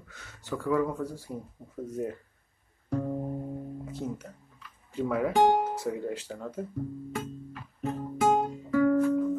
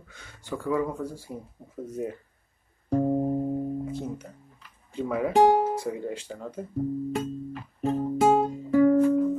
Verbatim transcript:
Só que agora vamos fazer assim. Vamos fazer quinta. Primeira, que seria esta nota.